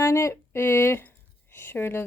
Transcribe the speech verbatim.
Yani e, şöyle